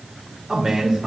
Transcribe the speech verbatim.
a man